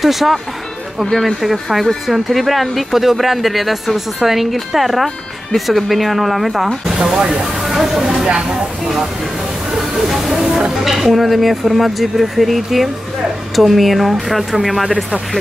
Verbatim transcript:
Tutto ciò, ovviamente che fai? Questi non te li prendi? Potevo prenderli adesso che sono stata in Inghilterra, visto che venivano la metà. Uno dei miei formaggi preferiti, tomino. Tra l'altro mia madre sta